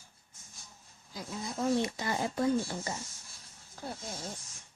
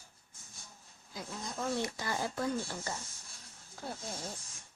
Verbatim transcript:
นะครับก็มีตาแอปเปิลอยู่ตรงกลางก็แบบอย่างนี้